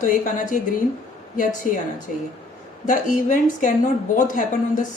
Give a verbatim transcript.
तो एक आना चाहिए ग्रीन या छः आना चाहिए। The events can not both happen on the